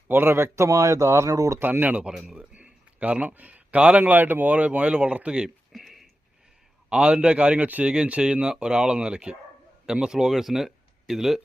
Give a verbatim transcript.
വളരെ വ്യക്തമായ ധാരണയോടുകൂടി തന്നെയാണ് പറയുന്നത്. കാരണം കാലങ്ങളായിട്ട് മുയൽ മുയൽ വളർത്തുകയും അതിൻ്റെ കാര്യങ്ങൾ ചെയ്യുകയും ചെയ്യുന്ന ഒരാളെന്ന നിലയ്ക്ക് എം എസ് വ്ളോഗേഴ്സിന് ഇതിൽ